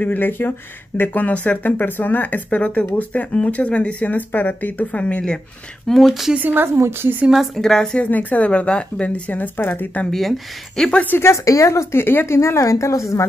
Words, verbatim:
privilegio de conocerte en persona. Espero te guste. Muchas bendiciones para ti y tu familia. Muchísimas, muchísimas gracias, Nixa. De verdad, bendiciones para ti también. Y pues, chicas, ella, los ella tiene a la venta los esmaltes